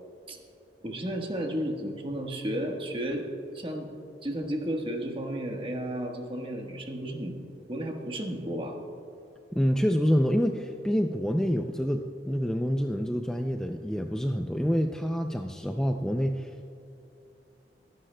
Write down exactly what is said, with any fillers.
我现在现在就是怎么说呢？学学像计算机科学这方面、A I 啊这方面的女生不是很，国内还不是很多吧？嗯，确实不是很多，因为毕竟国内有这个那个人工智能这个专业的也不是很多，因为他讲实话，国内